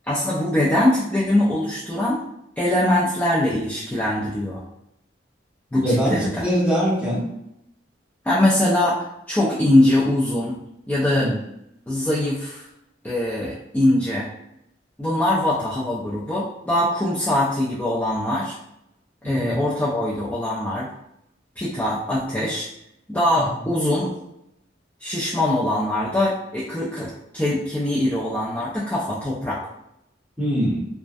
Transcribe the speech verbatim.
Aslında bu beden tiplerini oluşturan elementlerle ilişkilendiriyor bu Beden tipleri de. tipleri derken? Yani mesela çok ince, uzun ya da zayıf, eee, ince. Bunlar Vata hava grubu. Daha kum saati gibi olanlar, Hı eee, hı. orta boylu olanlar Pita ateş. Hı Daha hı. uzun, şişman olanlar da e, kır, kır- ke- kemiği iri olanlar da kafa toprak. Hmm.